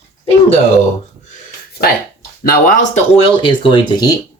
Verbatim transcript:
Bingo! Right, now whilst the oil is going to heat,